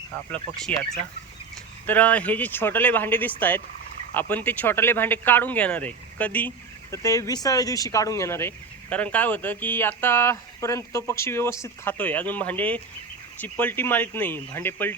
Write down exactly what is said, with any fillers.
आपला पक्षी आजचा. तर हे जे छोटले भांडे दिसत आहेत आपण ते छोटले भांडे काढून घेणार आहे. कधी तर ते विसाव्या दिवशी काढून घेणार आहे. कारण काय होतं की आतापर्यंत तो पक्षी व्यवस्थित खातो आहे, अजून भांडेची पलटी मारीत नाही. भांडे पलटी